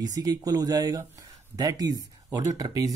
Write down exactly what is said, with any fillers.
इसी के इक्वल हो जाएगा, दैट इज, और जो ट्रेपेजियम